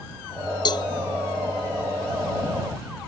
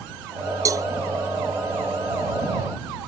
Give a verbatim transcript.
(no speech)